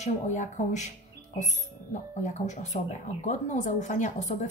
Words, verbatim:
się o jakąś, os, no, o jakąś osobę, o godną zaufania osobę,